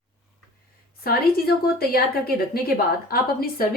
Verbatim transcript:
सारी चीजों को तैयार करके रखने के बाद आप अपनी सर्विंग